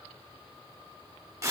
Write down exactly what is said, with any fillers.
(no speech)